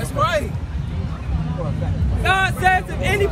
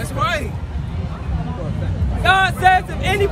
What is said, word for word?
That's right. God says if any